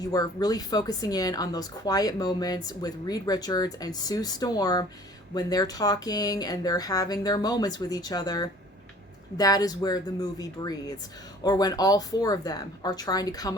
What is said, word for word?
You are really focusing in on those quiet moments with Reed Richards and Sue Storm when they're talking and they're having their moments with each other. That is where the movie breathes. Or when all four of them are trying to come